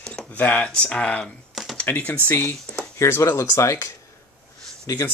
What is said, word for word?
that, um, and you can see, here's what it looks like. You can